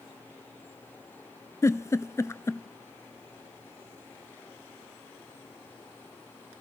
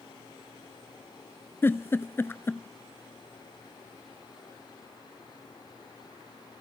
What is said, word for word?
(no speech)